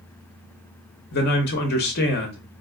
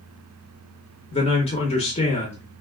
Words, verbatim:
then I'm to understand